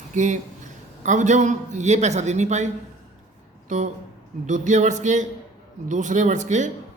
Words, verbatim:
कि अब जब हम ये पैसा दे नहीं पाए तो द्वितीय वर्ष के दूसरे वर्ष के